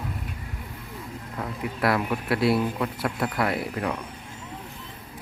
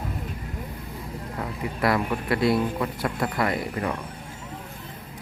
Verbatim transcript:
ฝากติดตามกดกระดิ่งกดซับสไครบ์พี่น้อง